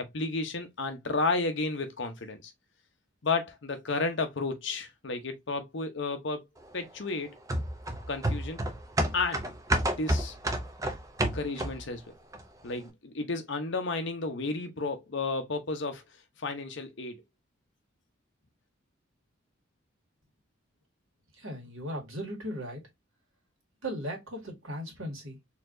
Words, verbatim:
application and try again with confidence. But the current approach, like it perpu- uh, perpetuate confusion and discouragements as well. Like it is undermining the very pro- uh, purpose of financial aid. Yeah, you are absolutely right. The lack of the transparency